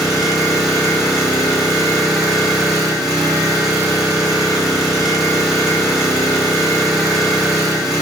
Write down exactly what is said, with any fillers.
(no speech)